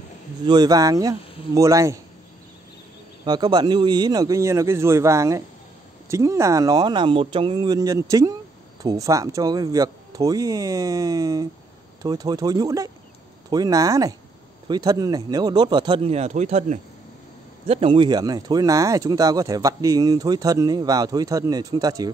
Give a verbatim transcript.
ruồi vàng nhé, mùa này. Và các bạn lưu ý là coi như là cái ruồi vàng ấy chính là nó là một trong những nguyên nhân chính thủ phạm cho cái việc thối thối thối thối nhũn đấy, thối ná này, thối thân này. Nếu mà đốt vào thân thì là thối thân này, rất là nguy hiểm này. Thối ná thì chúng ta có thể vặt đi, nhưng thối thân ấy, vào thối thân này chúng ta chỉ